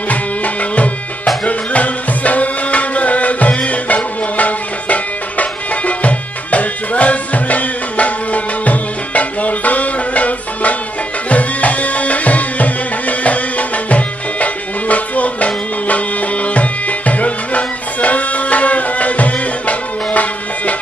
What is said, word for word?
Gönlüm sevmediğim varsa geçmez mi yıllardır yazdım dedim. Unut onu, gönlüm sevmediğim varsa